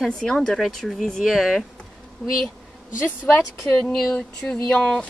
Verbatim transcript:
de rétroviseur. Oui, je souhaite que nous trouvions